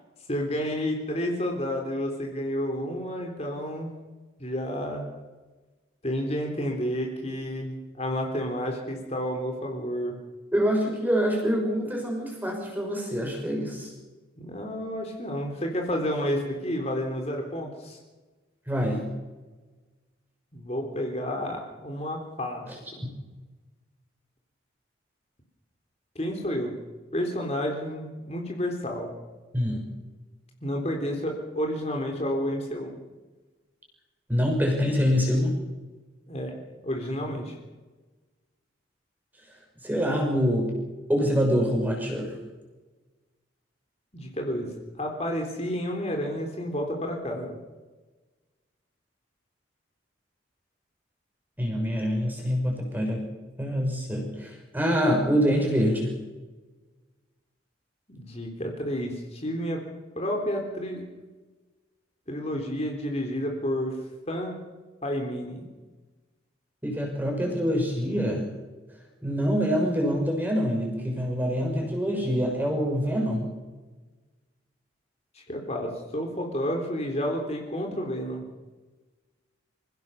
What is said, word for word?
Se eu ganhei três soldados e você ganhou uma, então já tende a entender que a matemática está ao meu favor. Eu acho que as perguntas são muito fáceis para você, acho que é isso. Não, acho que não. Você quer fazer uma extra aqui, valendo zero pontos? Vai. Vou pegar uma fácil. Quem sou eu? Personagem multiversal. Hum. Não pertence originalmente ao M C U. Não pertence ao M C U? É, originalmente. Sei lá, o Observador Watcher. Dica dois. Apareci em Homem-Aranha sem volta para casa. Em Homem-Aranha sem volta para casa. Ah, o Duende Verde. Dica três. Tive minha própria tri... trilogia dirigida por Sam Raimi. Tive a própria trilogia? Não é um vilão do Homem-Aranha, porque o Homem-Aranha não tem trilogia. É o Venom. Acho que é fácil. Sou fotógrafo e já lutei contra o Venom.